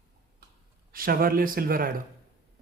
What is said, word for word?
Chevrolet Silverado.